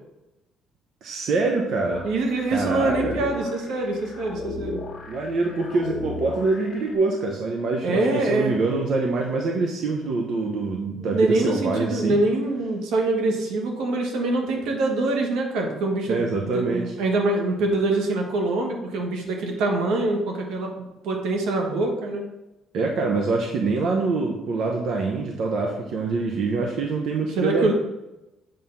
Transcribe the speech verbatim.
Sério, cara? E, e isso não é nem piada, isso é sério, isso é sério, isso é sério. Maneiro, porque os hipopótamos é bem perigoso, cara. São animais, é, se não me engano, um dos animais mais agressivos do, do, do, da vida selvagem. Assim. Não é nem só em agressivo, como eles também não têm predadores, né, cara? Porque é um bicho... É, exatamente. Ainda mais predadores assim na Colômbia, porque é um bicho daquele tamanho, com aquela potência na boca, né? É, cara, mas eu acho que nem lá no pro lado da Índia e tal, da África, que é onde eles vivem, eu acho que eles não têm muito... Será que eu...